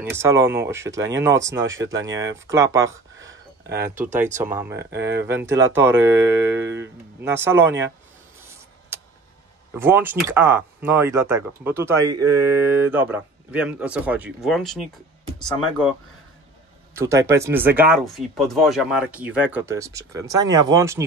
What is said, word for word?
oświetlenie salonu, oświetlenie nocne, oświetlenie w klapach. Tutaj co mamy? Wentylatory na salonie. Włącznik A, no i dlatego, bo tutaj, yy, dobra, wiem o co chodzi. Włącznik samego tutaj powiedzmy zegarów i podwozia marki Iveco to jest przekręcenie, a włącznik